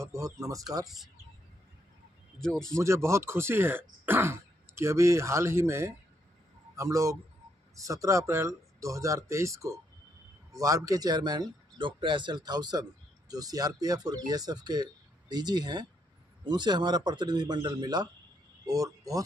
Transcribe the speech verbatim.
बहुत बहुत नमस्कार। जो मुझे बहुत खुशी है कि अभी हाल ही में हम लोग सत्रह अप्रैल दो हज़ार तेईस को वार्ब के चेयरमैन डॉक्टर एस एल थाउसन जो सी आर पी एफ और बी एस एफ के डी जी हैं, उनसे हमारा प्रतिनिधिमंडल मिला और बहुत